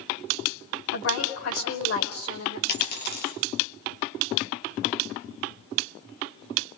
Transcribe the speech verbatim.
A bright, questioning light shone in her